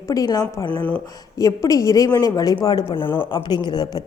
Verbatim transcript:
எப்படிலாம் பண்ணணும், எப்படி இறைவனை வழிபாடு பண்ணணும் அப்படிங்கிறத பற்றி